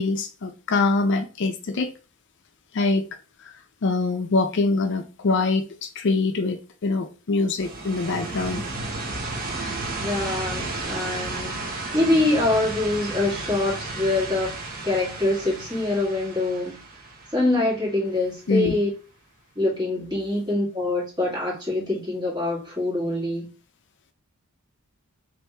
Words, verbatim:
feels uh, calm and aesthetic, like uh, walking on a quiet street with you know music in the background. Yeah, and maybe all those uh, shots where the character sits near a window, sunlight hitting their Mm. face, looking deep in thoughts, but actually thinking about food only.